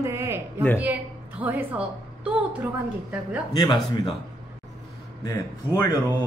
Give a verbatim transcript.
근데 여기에 네. 더해서 또 들어가는 게 있다고요? 네, 맞습니다. 네, 부월 여로